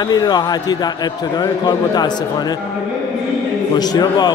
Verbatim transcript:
همین راحتی در ابتدای کار متاسفانه کشتی رو با